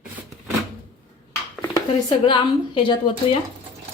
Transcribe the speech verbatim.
तर हे सगळं आंब ह्याच्यात वतूया.